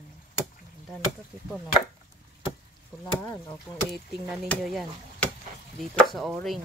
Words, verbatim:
Ganda nito people, no? Pula, no? Kung itingnan ninyo yan. Dito sa orange.